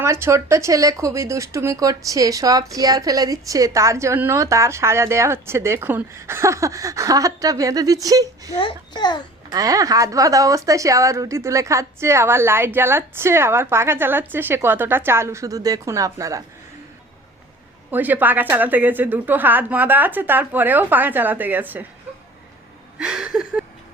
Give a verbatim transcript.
আমার ছোট্ট ছেলে খুবই দুষ্টুমি করছে, সব চেয়ার ফেলে দিচ্ছে, তার জন্য তার সাজা দেয়া হচ্ছে। দেখুন হাতটা বেঁধে দিচ্ছি, হ্যাঁ হাত বাঁধা অবস্থায় সে আবার রুটি তুলে খাচ্ছে, আবার লাইট জ্বালাচ্ছে, আবার পাখা চালাচ্ছে। সে কতটা চালু শুধু দেখুন আপনারা। ওই সে পাখা চালাতে গেছে, দুটো হাত বাঁধা আছে তারপরেও পাখা চালাতে গেছে।